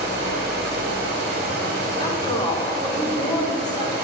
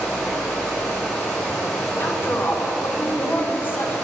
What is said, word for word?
After all, what can you do on this side?